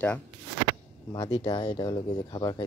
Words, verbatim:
মাদিটা এটা হলো কি যে খাবার খাই